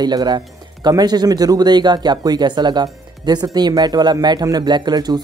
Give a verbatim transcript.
सही लग रहा है। कमेंट सेक्शन में जरूर बताइएगा कि आपको ये कैसा लगा। देख सकते हैं ये मैट वाला मैट हमने ब्लैक कलर चूज